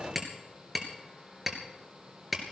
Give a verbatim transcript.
(no speech)